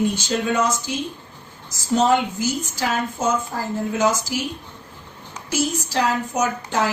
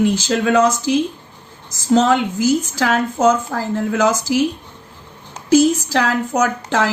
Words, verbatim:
initial velocity, small v stand for final velocity, t stand for time